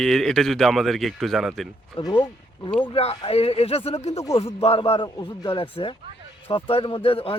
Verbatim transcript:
এটা যদি আমাদেরকে একটু জানাতেন। রোগ রোগ এসেছিল কিন্তু ওষুধ বারবার ওষুধ দেওয়া লাগছে, সপ্তাহের মধ্যে